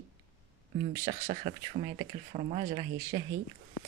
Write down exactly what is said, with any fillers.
مشخشخ. راك تشوفوا معايا داك الفرماج راهي شهي.